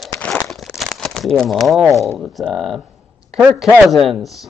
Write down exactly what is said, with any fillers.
See him all the time. Kirk Cousins.